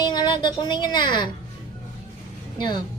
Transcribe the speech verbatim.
Yung alaga ko na yun ah. No.